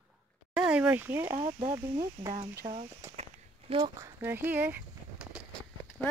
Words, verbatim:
Hi, we're here at the Binit Dam, Charles. Look, we're here.